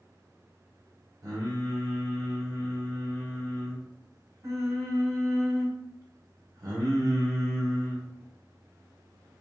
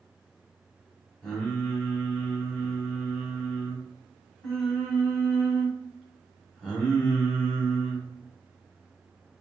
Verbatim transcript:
hum, hum, hum.